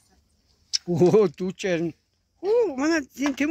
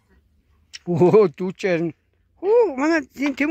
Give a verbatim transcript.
Oh, Duschen. Oh, mana,